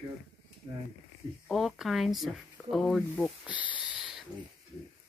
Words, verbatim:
all kinds of old books.